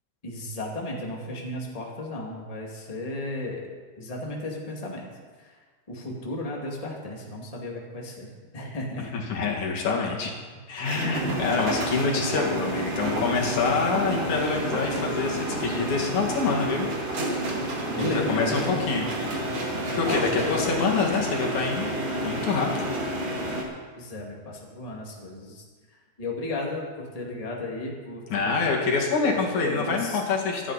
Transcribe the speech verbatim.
Exatamente, eu não fecho minhas portas, não. Vai ser exatamente esse o pensamento. O futuro, né, a Deus pertence. Vamos saber o que é que vai ser. É, justamente. Cara, mas que notícia boa, amigo. Então vou começar a implementar e fazer essa despedida esse final de semana, viu? A gente já começa um pouquinho. Porque o quê? Daqui a duas semanas, né? Você já tá indo muito rápido. Pois é, vai passar voando as coisas. E obrigado por ter ligado aí, por ter Ah, eu queria saber como foi. Não vai me contar essa história.